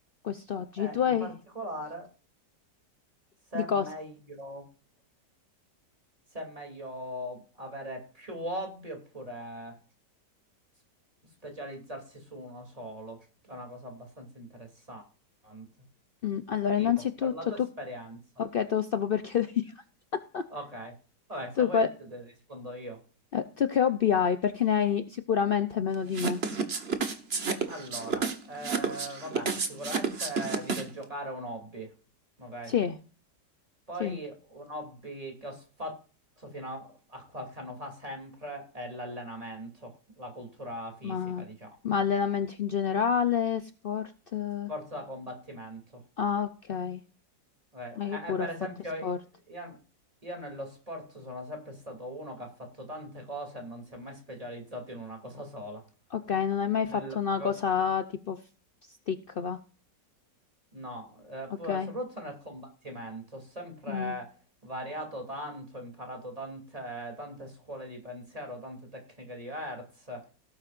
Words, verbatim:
quest'oggi. Tu Eh, in hai... particolare, se è Di cosa? meglio, se è meglio avere più hobby oppure specializzarsi su uno solo, che è una cosa abbastanza interessante. Mm, allora, Tipo, per la innanzitutto tua tu... esperienza. Ok, te lo stavo per chiedere io. Ok, vabbè, se Tu, vuoi que- te te rispondo io. eh, tu che hobby hai? Perché ne hai sicuramente meno di me. Allora, eh, vabbè, sicuramente videogiocare è un hobby, ok? Sì, sì. Poi un hobby che ho fatto fino a, a qualche anno fa sempre è l'allenamento, la cultura fisica, Ma, diciamo. ma allenamento in generale, sport? Sport da combattimento. Ah, ok. Eh, Ma io eh, pure ho per fatto esempio, sport. io, io nello sport sono sempre stato uno che ha fatto tante cose e non si è mai specializzato in una cosa sola. Ok, non hai mai fatto Nel- una cosa tipo f- stick, va? no, eh, Ok. poi soprattutto nel combattimento, ho Mm. sempre variato tanto, ho imparato tante, tante scuole di pensiero, tante tecniche diverse.